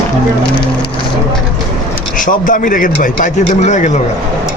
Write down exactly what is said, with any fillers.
সব দামই রেখে ভাই, পাইকারি দামে হয়ে গেল।